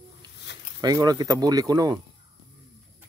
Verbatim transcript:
Paling orang kita buli kuno.